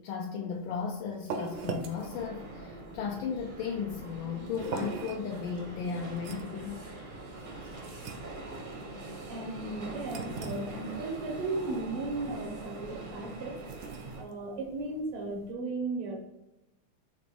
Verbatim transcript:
trusting the process, trusting yourself, trusting the things, you know, to unfold the way they are meant to be. And yes, uh, when present moment uh, sounds attractive, uh, it means uh, doing your